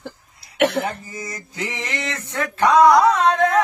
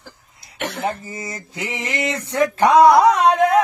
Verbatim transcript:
लगी थी सिखार